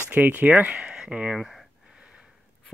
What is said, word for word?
cake here, and